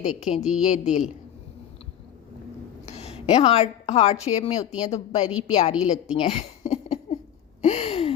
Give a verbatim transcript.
देखें जी, ये दिल, ये हार्ट हार्ट शेप में होती हैं तो बड़ी प्यारी लगती हैं।